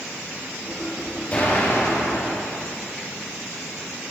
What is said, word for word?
(no speech)